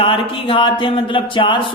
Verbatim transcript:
चार की घात है मतलब चार